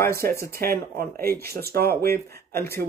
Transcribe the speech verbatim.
Five sets of ten on each to start with until